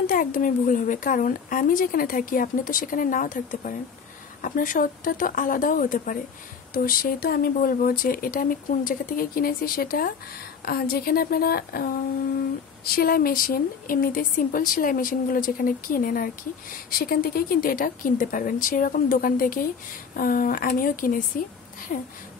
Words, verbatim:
কিন্তু একদমই ভুল হবে, কারণ আমি যেখানে থাকি আপনি তো সেখানে নাও থাকতে পারেন, আপনার শহরটা তো আলাদাও হতে পারে। তো সেই তো আমি বলবো যে এটা আমি কোন জায়গা থেকে কিনেছি, সেটা যেখানে আপনারা সেলাই মেশিন, এমনিতে সিম্পল সেলাই মেশিনগুলো যেখানে কিনেন আর কি, সেখান থেকেই কিন্তু এটা কিনতে পারবেন। সেরকম দোকান থেকেই আমিও কিনেছি। হ্যাঁ,